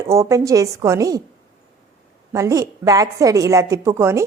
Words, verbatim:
open చేసుకొని మళ్ళీ back side ఇలా తిప్పుకొని